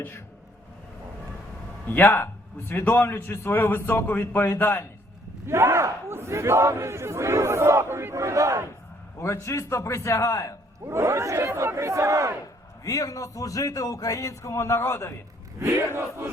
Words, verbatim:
Я, усвідомлюючи свою високу відповідальність, Я, усвідомлюючи свою високу відповідальність, урочисто присягаю, урочисто присягаю, вірно служити українському народові, вірно служити